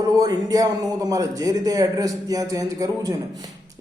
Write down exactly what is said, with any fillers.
all over ઇન્ડિયાનું તમારે જે રીતે એડ્રેસ ત્યાં ચેન્જ કરવું છે ને